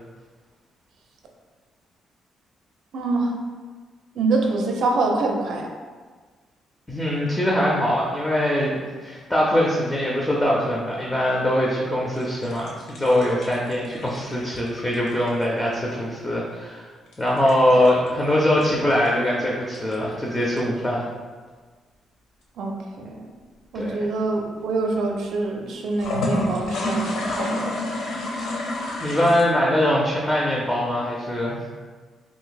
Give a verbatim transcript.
啊，你的吐司消耗的快不快呀？嗯，其实还好，因为大部分时间也不是说大部分吧，一般都会去公司吃嘛，一周有三天去公司吃，所以就不用在家吃吐司。然后很多时候起不来，就干脆不吃了，就直接吃午饭。OK，我觉对，得我有时候吃吃那个面包是很消耗的。你一般买那种全麦面包吗？还是？